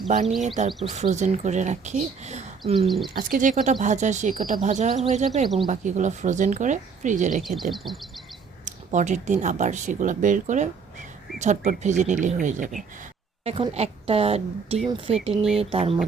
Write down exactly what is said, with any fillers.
বানিয়ে তারপর ফ্রোজেন করে রাখি। আজকে যে কটা ভাজা সেই কটা ভাজা হয়ে যাবে এবং বাকিগুলো ফ্রোজেন করে ফ্রিজে রেখে দেব। পরের দিন আবার সেগুলো বের করে ঝটপট ভেজে নিলে হয়ে যাবে। এখন একটা ডিম ফেটে নিয়ে তার মধ্যে